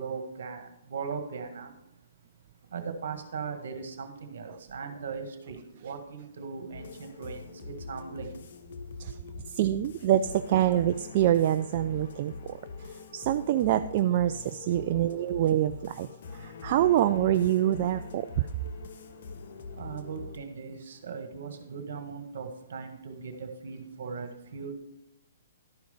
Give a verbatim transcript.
Volcano. At the pasta, there is something else, and the history. Walking through ancient ruins, it's humbling. See, that's the kind of experience I'm looking for. Something that immerses you in a new way of life. How long were you there for? Uh, about ten days. Uh, it was a good amount of time to get a feel for a few